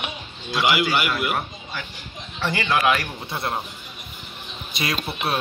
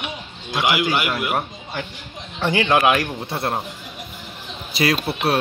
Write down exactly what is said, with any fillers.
라이브 라이브요? 아니, 아니 나 라이브 못하잖아. 제육볶음